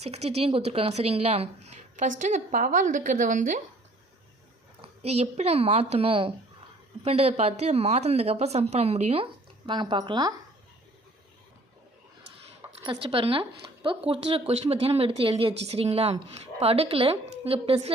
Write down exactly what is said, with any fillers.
சிக்ஸ்டின்னு கொடுத்துருக்காங்க. சரிங்களா, ஃபஸ்ட்டு இந்த பவர் இருக்கிறத வந்து இது எப்படி நம்ம மாற்றணும் அப்படின்றத பார்த்து இதை மாற்றினதுக்கப்புறம் சம் பண்ண முடியும். வாங்க பார்க்கலாம். ஃபஸ்ட்டு பாருங்கள், இப்போ கொடுத்துருக்க கொஸ்டின் பார்த்தீங்கன்னா நம்ம எடுத்து எழுதியாச்சு. சரிங்களா, இப்போ அடுக்கில் இங்கே ப்ளஸில்